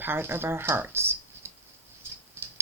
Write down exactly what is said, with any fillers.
part of our hearts.